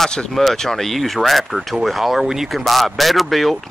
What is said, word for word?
twice as much on a used Raptor toy hauler when you can buy a better built,